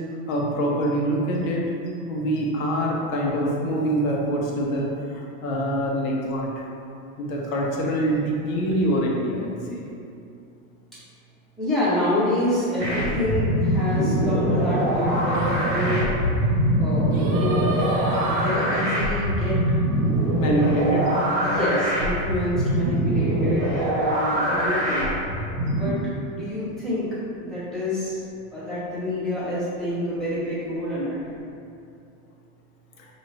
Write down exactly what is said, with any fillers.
uh, properly look at it, we are kind of moving backwards to the uh, like what the cultural deteriority, I would say. Yeah, nowadays everything has come to that point where people, uh, you know, very easily get, Manipulated. yes, influenced, manipulated, and everything. But do you think that is uh, that the media is playing a very big role in it?